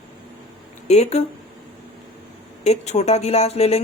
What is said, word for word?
एक एक छोटा गिलास ले लेंगे